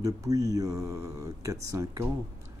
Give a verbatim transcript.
Depuis euh, quatre cinq ans,